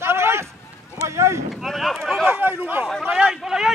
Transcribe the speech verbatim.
Kom maar jij! Kom maar jij! Kom maar jij!